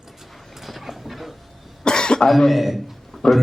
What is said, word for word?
ఆమె